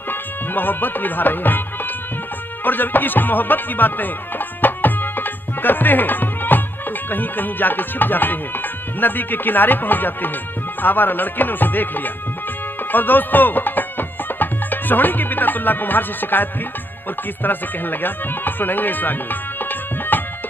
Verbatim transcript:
मोहब्बत निभा रहे हैं। और जब इश्क मोहब्बत की बातें करते हैं तो कहीं कहीं जाके छिप जाते हैं, नदी के किनारे पहुंच जाते हैं। आवारा लड़के ने उसे देख लिया और दोस्तों सोहनी के पिता तुल्ला कुम्हार से शिकायत की और किस तरह से कहने लगा, सुनेंगे इस आगे।